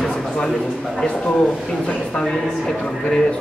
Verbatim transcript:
sexuales. Esto piensa que está bien, que transgrede